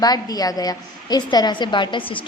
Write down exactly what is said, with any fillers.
बांट दिया गया। इस तरह से बार्टर सिस्टम